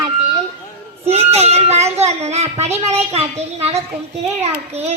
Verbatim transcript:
சீத்தைகள் வாழ்ந்து வந்தன. பனிமலை காட்டில் நடக்கும் திருவிழாவுக்கு